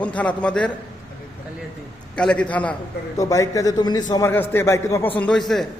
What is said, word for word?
কোন থানা তোমাদের? কালিয়াতি থানা। তো বাইকটা যে তুমি নিচ্ছ আমার কাছ থেকে, বাইকটা তোমার পছন্দ হয়েছে?